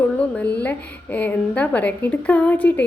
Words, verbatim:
ഉള്ളൂ. നല്ല എന്താ പറയുക കിടുക്കാച്ചി